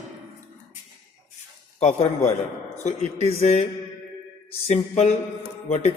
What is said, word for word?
Cochrane boiler. So it is a simple vertical